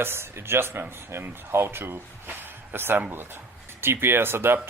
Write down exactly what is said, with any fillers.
adjustments and how to assemble it. T P S adapter